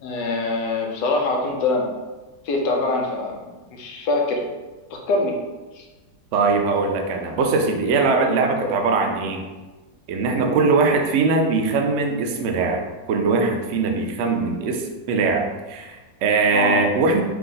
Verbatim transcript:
آه، بصراحة كنت كثير تعبان فمش فاكر. فكرني. طيب هقول لك انا، بص يا سيدي، هي اللعبه اللعبه كانت عباره عن ايه؟ ان احنا كل واحد فينا بيخمن اسم لاعب، كل واحد فينا بيخمن اسم لاعب. آه اه. واحنا